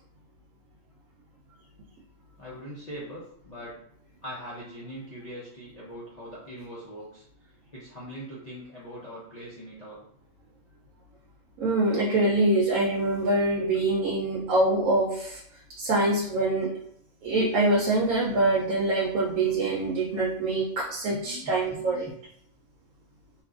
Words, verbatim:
I wouldn't say above, but I have a genuine curiosity about how the universe works. It's humbling to think about our place in it all. Mm, it really is. I remember being in awe of science when it, I was younger, but then life got busy and did not make such time for it.